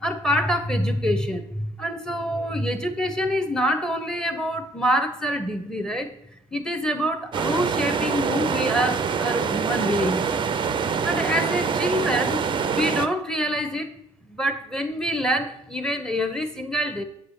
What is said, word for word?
are part of education. And so, education is not only about marks or degree, right? It is about who shaping who we are as human beings. And as a children, we don't realize it, but when we learn even every single day,